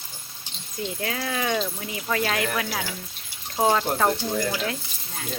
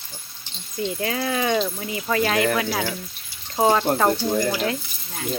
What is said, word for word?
สีเด้อมื้อนี้พ่อใหญ่เพิ่นอันทอดเต้าหู้เด้น่ะ